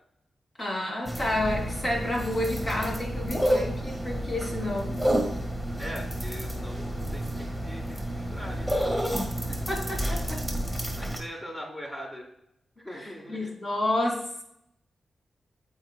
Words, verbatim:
Ah, tá. A hora que sai pra rua de carro tem que ouvir funk, porque senão... É, porque senão tem que entrar ali. Você entra na rua errada. Isso, nossa.